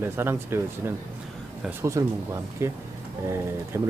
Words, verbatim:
사랑스러워지는 소설문과 함께 대문을